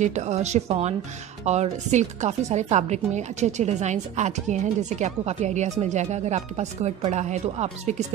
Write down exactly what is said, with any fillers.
Chiffon और silk, काफ़ी सारे फैब्रिक में अच्छे अच्छे डिज़ाइंस ऐड किए हैं, जैसे कि आपको काफ़ी आइडियाज़ मिल जाएगा। अगर आपके पास स्कर्ट पड़ा है तो आप उस पर किस